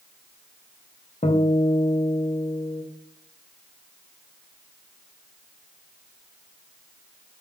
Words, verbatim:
(no speech)